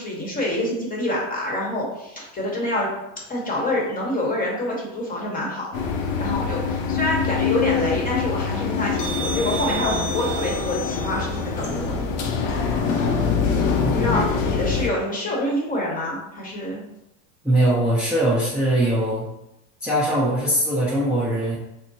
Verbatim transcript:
已经睡了一个星期的地板吧，然后觉得真的要，呃，找个人能有个人跟我一起租房就蛮好。然后我就虽然感觉有点雷，但是我还是跟他一起租。结果后面还有很多特别多的奇葩事情在等着我。不知道你的室友，你室友都是英国人吗？还是？没有，我室友是有加上我们是四个中国人，